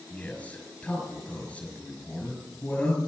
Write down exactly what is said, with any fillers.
Yes, top will come a simple recorder. Voilà.